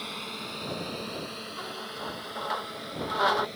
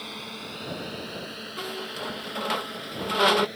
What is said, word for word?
(no speech)